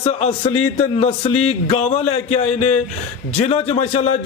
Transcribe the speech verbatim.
असली ते नस्ली गावां लैके आए ने जिन्हां च माशाअल्लाह